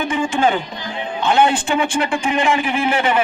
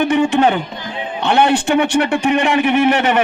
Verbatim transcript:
తిరుగుతున్నారు. అలా ఇష్టం వచ్చినట్టు తిరగడానికి వీల్లేదు.